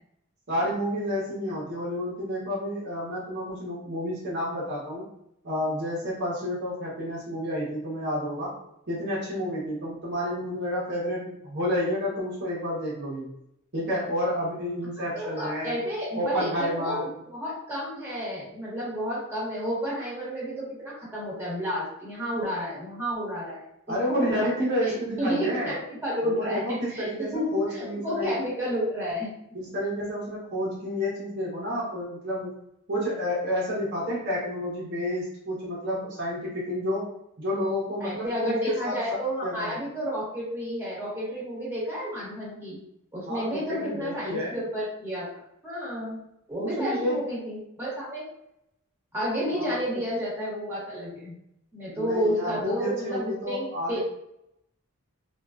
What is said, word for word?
सारी मूवीज ऐसी नहीं होती हॉलीवुड की। देखो अभी अ, मैं तुम्हें कुछ मूवीज के नाम बताता हूँ। अ, जैसे परस्यूट ऑफ हैप्पीनेस मूवी आई थी, तुम्हें याद होगा, कितनी अच्छी मूवी थी। तुम तुम्हारी भी मुझे लगा फेवरेट हो जाएगी अगर तुम उसको एक बार देख लोगी। ठीक है, और अब तो इंसेप्शन अ, है, ऐसे बट लेकिन वो ओपनहाइमर। बहुत कम है, मतलब बहुत कम है। ओपनहाइमर में भी तो कितना खत्म होता है, ब्लास्ट यहाँ उड़ा रहा है वहां उड़ा रहा है, अरे वो इसमें रियलिटी बेस पे तो दिखाई ये है। केमिकल उड़ वो रहा देखो है, किस तरीके से वो खोज की वो उसने, केमिकल उड़ रहा है। किस तरीके से उसने खोज की, ये चीज देखो ना आप। मतलब कुछ ऐ- ऐसा दिखाते हैं टेक्नोलॉजी बेस्ड, कुछ मतलब साइंटिफिकली जो जो लोगों को ऐसे मतलब अगर प्रूफ के देखा साथ जाए तो सत्य था। हमारा भी तो रॉकेटरी है। रॉकेटरी मूवी देखा है माधवन की? हाँ उसने भी तो रॉकेटरी कितना देखी साइंस है। के ऊपर किया था। हाँ, वो भी तो उसमें अच्छी ये, मूवी थी, बस हमें आगे नहीं हाँ जाने दिया उस, जाता है, वो बात अलग है। नहीं तो नहीं यार उसका तो मूवी अच्छी मतलब होगी तो उसने ही आगे।